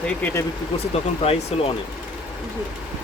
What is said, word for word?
থেকে কেটে বিক্রি করছি তখন প্রাইস ছিল অনেক।